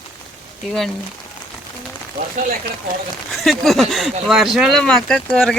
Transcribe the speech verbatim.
ఇవ్వండి వర్షంలో మా అక్క కూరగాయలు